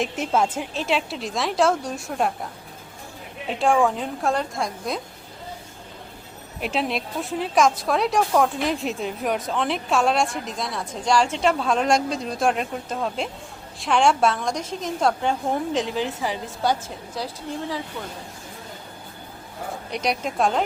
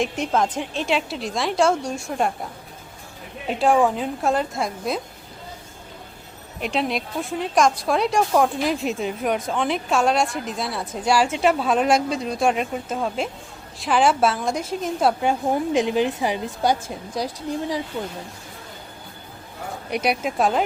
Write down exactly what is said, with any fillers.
দেখতেই পাচ্ছেন এটা একটা ডিজাইন, এটাও দুইশো টাকা। এটাও অনিয়ন কালার থাকবে, এটা নেক পোর্শনে কাজ করে, এটাও কটনের ভিতরে। ভিউয়ার্স অনেক কালার আছে, ডিজাইন আছে, যার যেটা ভালো লাগবে দ্রুত অর্ডার করতে হবে। সারা বাংলাদেশে কিন্তু আপনারা হোম ডেলিভারি সার্ভিস পাচ্ছেন, জাস্ট নেবেন আর করবেন। এটা একটা কালার।